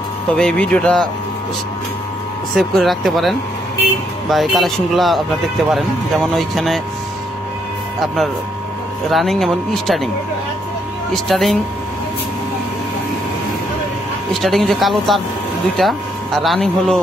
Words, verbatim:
তবে এই ভিডিওটা সেভ করে রাখতে পারেন বা এই কালেকশনগুলো আপনারা দেখতে পারেন। যেমন ওইখানে আপনার রানিং এবং স্টার্টিং স্টার্টিং স্টার্টিং যে কালো তার দুইটা, আর রানিং হলো